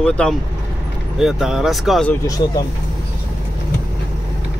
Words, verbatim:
Вы там это рассказываете, что там